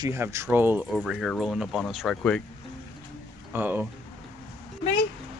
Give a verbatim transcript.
We have Troll over here rolling up on us right quick. Uh-oh. Me?